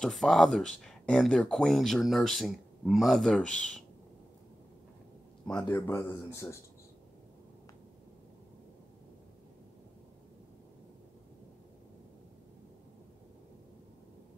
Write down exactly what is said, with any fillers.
are fathers, and their queens are nursing mothers. My dear brothers and sisters.